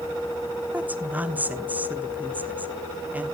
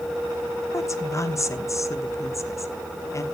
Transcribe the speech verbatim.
"That's nonsense," said the princess, and